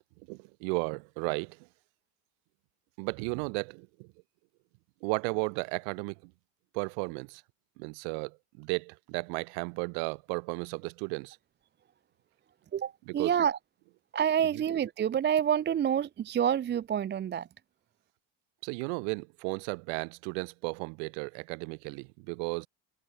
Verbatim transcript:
You are right. But you know that what about the academic performance? Means uh, that that might hamper the performance of the students because Yeah, I, I Mhm. agree with you, but I want to know your viewpoint on that. So you know when phones are banned, students perform better academically because